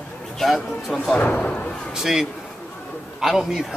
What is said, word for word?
That's what I'm talking about. See, I don't need help.